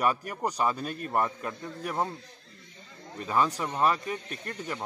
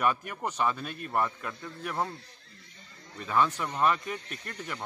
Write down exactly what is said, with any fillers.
जातियों को साधने की बात करते हैं तो जब हम विधानसभा के टिकट जब